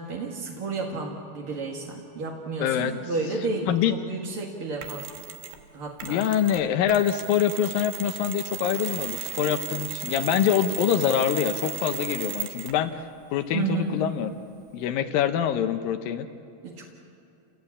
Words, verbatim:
Beni spor yapan bir bireysen. Yapmıyorsan böyle Evet. değil. Ha, Çok bir yüksek bir level hatta. yani herhalde spor yapıyorsan yapmıyorsan diye çok ayrılmıyordu spor yaptığın için. Ya bence o, o da zararlı ya. Çok fazla geliyor bana. Çünkü ben Hı protein tozu hı. kullanmıyorum. Yemeklerden alıyorum proteini. E, Çok